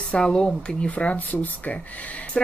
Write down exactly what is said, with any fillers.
соломка, не французская.